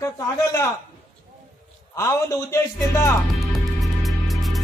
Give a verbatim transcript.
ಆಗಲ್ಲ. ಆ ಒಂದು ಉದ್ದೇಶದಿಂದ